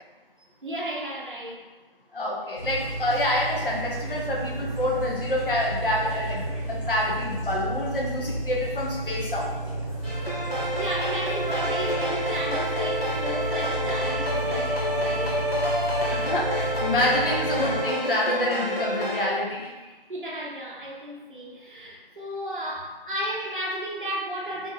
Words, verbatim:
Yeah, yeah, right. Okay, like uh, yeah, I understand. Festivals where people float in zero ca- gravity, like, uh, gravity balloons and music created from space sound. Yeah, and everybody will plan a festival fresh time, fresh excitement. Imagining is a good thing rather than it becomes a reality. Yeah, yeah, I can see. So, uh, I am imagining that what are the